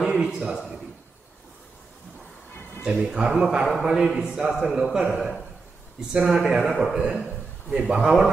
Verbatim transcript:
විශ්වාස කරනවා. දැන් මේ කර්ම කර්මඵලයේ විශ්වාස නොකර ඉස්සරහට යනකොට මේ භාවනා